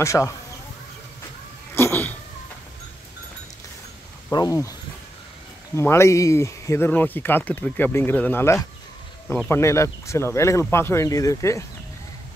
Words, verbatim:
ஆஷா அப்புறம் மழை எதிர்நோக்கி காத்துட்ருக்கு அப்படிங்கிறதுனால நம்ம பண்ணையில் சில வேலைகள் பார்க்க வேண்டியது இருக்குது.